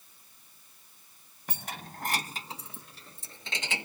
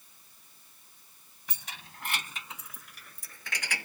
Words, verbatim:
(no speech)